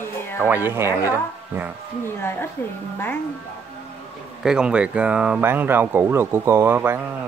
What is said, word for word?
ở ngoài vỉa hè vậy đó. Dạ. Vì lợi ích thì mình bán. Cái công việc bán rau củ đồ của cô á, bán